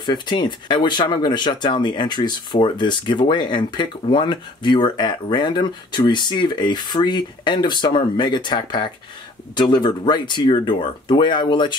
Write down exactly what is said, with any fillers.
fifteenth, at which time I'm going to shut down the entries for this giveaway and pick one viewer at random to receive a free end of summer mega tack pack delivered right to your door. The way I will let